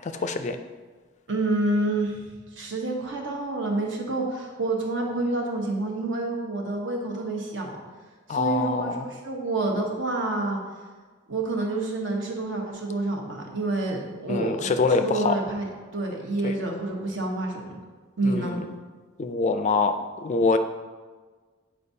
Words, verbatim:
他拖时间。嗯，时间快到了没吃够，我从来不会遇到这种情况，因为我的胃口特别小，所以如果说哦，是我的话，我可能就是能吃多少就吃多少吧，因为嗯，我吃多了也吃不好。多了怕对噎着对，或者不消化什么的。你呢？嗯，我嘛，我